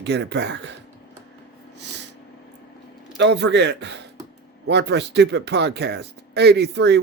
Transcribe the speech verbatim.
get it back. Don't forget, watch my stupid podcast, eighty-three